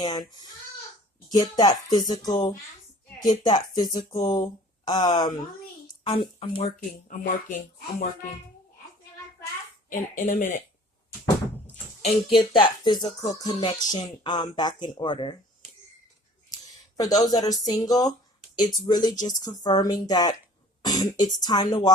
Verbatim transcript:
and get that physical, get that physical, um, I'm, I'm working, I'm working, I'm working in, in a minute, and get that physical connection, um, back in order. For those that are single, it's really just confirming that it's time to walk